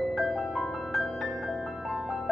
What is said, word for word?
(no speech)